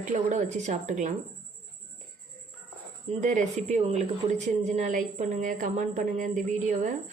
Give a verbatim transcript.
தட்டில் கூட வச்சு சாப்பிட்டுக்கலாம். இந்த ரெசிபி உங்களுக்கு பிடிச்சிருந்துச்சுன்னா லைக் பண்ணுங்கள், கமெண்ட் பண்ணுங்கள். இந்த வீடியோவை